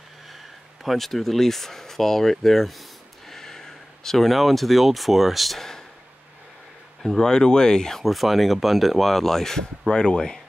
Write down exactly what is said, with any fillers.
punch through the leaf fall right there. So we're now into the old forest, and right away we're finding abundant wildlife, right away.